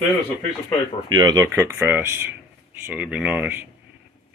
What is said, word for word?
Thin as a piece of paper. Yeah, they'll cook fast, so it'd be nice.